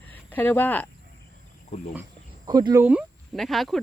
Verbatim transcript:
เขาเรียกว่าขุดหลุมขุดหลุมนะคะขุด